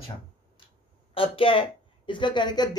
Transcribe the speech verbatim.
अच्छा, अब क्या है इसका कहने का